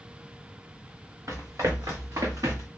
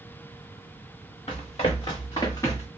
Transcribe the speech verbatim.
(no speech)